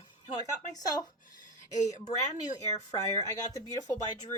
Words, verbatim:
Oh, I got myself a brand new air fryer. I got the Beautiful by Drew